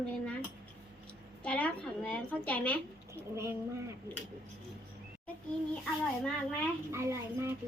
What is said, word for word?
เลยนะจะได้แข็งแรงเข้าใจไหมแข็งแรงมากเมื่อกี้นี้อร่อยมากไหมอร่อยมาก